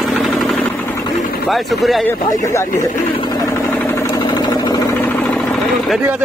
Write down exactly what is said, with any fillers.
भाई शुक्रिया, ये भाई की गाड़ी है।